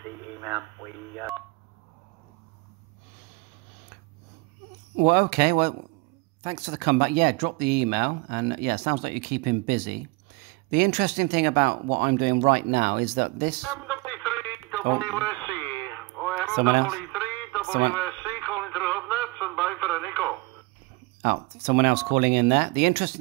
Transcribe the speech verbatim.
email. We. Uh... Well, okay. Well, thanks for the comeback. Yeah, drop the email, and yeah, sounds like you're keeping busy. The interesting thing about what I'm doing right now is that this. Oh, someone else. Someone. Oh, someone else calling in there. The interesting.